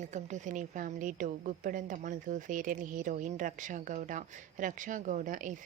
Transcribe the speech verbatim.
Welcome to cine family two. Guppedantha మనసు serial heroine రక్షా గౌడ. రక్షా గౌడ ఈ